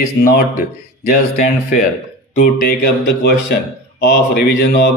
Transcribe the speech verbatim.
is not just and fair to take up the question of revision of